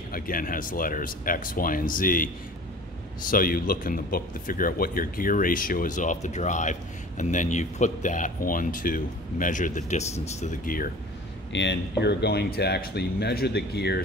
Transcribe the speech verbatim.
again has letters X, Y, and Z. So you look in the book to figure out what your gear ratio is off the drive, and then you put that on to measure the distance to the gear. And you're going to actually measure the gears